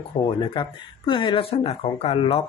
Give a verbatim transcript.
โคนนะครับเพื่อให้ลักษณะของการล็อก